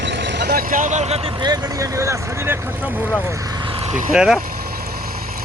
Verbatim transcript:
आता चावल का ती भेड़ गड़ी है, सभी ने खत्म हो रहा हो। ठीक है ना।